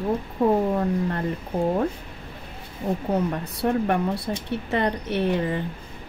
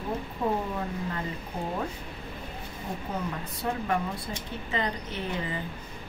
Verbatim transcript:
con alcohol o con Vasol. Vamos a quitar el